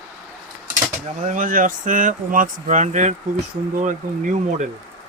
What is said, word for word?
আমাদের মাঝে আসছে ওমাক্স ব্র্যান্ডের খুবই সুন্দর একদম নিউ মডেল